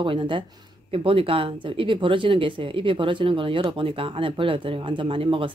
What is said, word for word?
하고 있는데 보니까 입이 벌어지는 게 있어요. 입이 벌어지는 거는 열어보니까 안에 벌레들이 완전 많이 먹었어요.